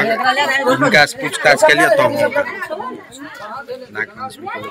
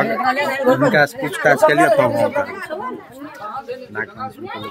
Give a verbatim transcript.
पूछताछ के लिए तो